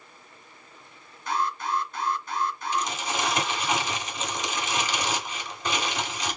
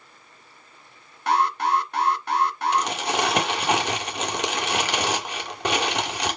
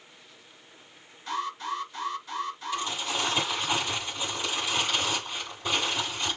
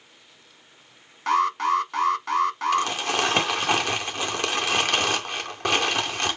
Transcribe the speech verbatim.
(no speech)